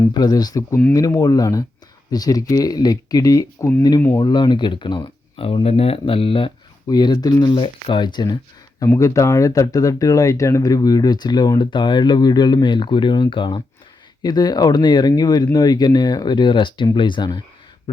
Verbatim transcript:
പ്രദേശത്ത് കുന്നിന് മുകളിലാണ്. ഇത് ശരിക്കും ലക്കിടി കുന്നിന് മുകളിലാണ് കിടക്കുന്നത്. അതുകൊണ്ട് തന്നെ നല്ല ഉയരത്തിൽ നിന്നുള്ള കാഴ്ചയാണ്. നമുക്ക് താഴെ തട്ട് തട്ടുകളായിട്ടാണ് ഇവർ വീട് വെച്ചിട്ടുള്ളത്. അതുകൊണ്ട് താഴെയുള്ള വീടുകളുടെ മേൽക്കൂരകളും കാണാം. ഇത് അവിടെ നിന്ന് ഇറങ്ങി വരുന്ന വഴിക്ക് തന്നെ ഒരു റെസ്റ്റിംഗ് പ്ലേസാണ്.